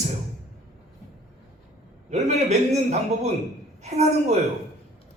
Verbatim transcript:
열매를 맺는 방법은 행하는 거예요.